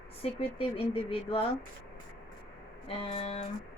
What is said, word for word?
secretive individual. Um,